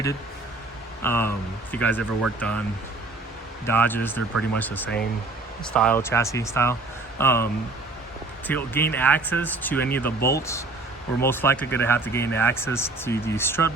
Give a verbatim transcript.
Um, if you guys ever worked on Dodges, they're pretty much the same style, chassis style. Um, to gain access to any of the bolts, we're most likely going to have to gain access to the strut